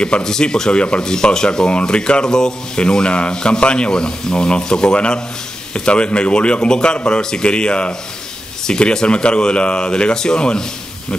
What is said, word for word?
Que participo, ya había participado ya con Ricardo en una campaña, bueno, no nos tocó ganar. Esta vez me volvió a convocar para ver si quería, si quería hacerme cargo de la delegación. Bueno, me